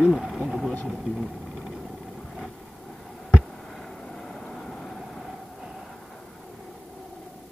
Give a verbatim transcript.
On va voir sur le pivot.